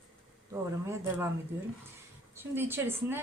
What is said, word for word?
doğramaya devam ediyorum. Şimdi içerisine